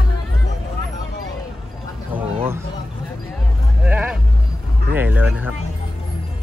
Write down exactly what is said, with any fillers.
โอ้โหเหนื่อยเลยนะครับ